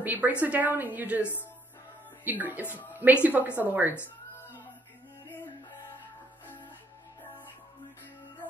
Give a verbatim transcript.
He breaks it down and you just, you, it makes you focus on the words.